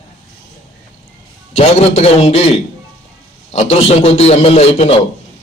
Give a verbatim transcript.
జాగ్రత్తగా ఉండి అదృష్టం కొద్దీ ఎమ్మెల్యే అయిపోయినావు.